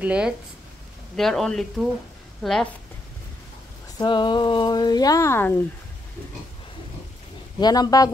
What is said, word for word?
plates. There are only two left. So, yan. Yan ang bago.